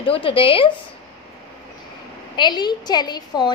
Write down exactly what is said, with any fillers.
do today is Ellie telephone.